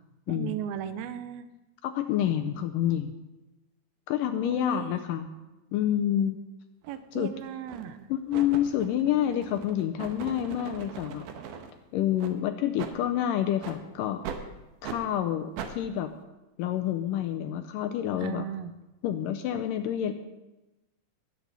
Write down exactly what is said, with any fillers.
เป็นเมนูอะไรนะข้าวผัดแหนมค่ะคุณหญิงก็ทำไม่อุ้ยยากนะคะอืมอยากสูตรกินอ่ะอืมสูตรง่ายๆเลยค่ะคุณหญิงทำง่ายมากเลยค่ะเออวัตถุดิบก็ง่ายด้วยค่ะก็ข้าวที่แบบเราหุงใหม่หรือว่าข้าวที่เราอ่แบบาหุงแล้วแช่ไว้ในตู้เย็น